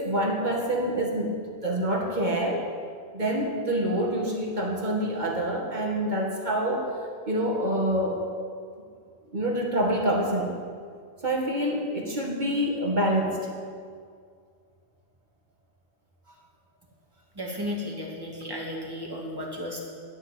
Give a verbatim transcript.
one person is does not care, then the load usually comes on the other, and that's how you know uh, you know the trouble comes in. So I feel it should be balanced. Definitely, definitely. I agree on what you're